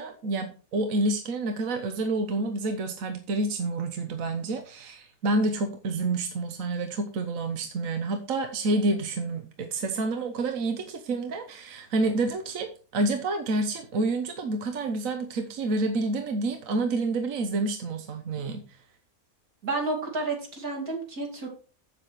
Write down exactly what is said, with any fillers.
ya o ilişkinin ne kadar özel olduğunu bize gösterdikleri için vurucuydu bence. Ben de çok üzülmüştüm o sahnede. Çok duygulanmıştım yani. Hatta şey diye düşündüm. e, Seslendirme o kadar iyiydi ki filmde. Hani dedim ki acaba gerçek oyuncu da bu kadar güzel bu tepkiyi verebildi mi deyip ana dilinde bile izlemiştim o sahneyi. Ben o kadar etkilendim ki Türk